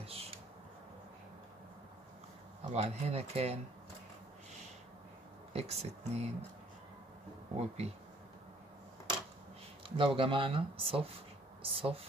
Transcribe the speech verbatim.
طبعا هنا كان اكس اتنين وبي. لو جمعنا صفر صفر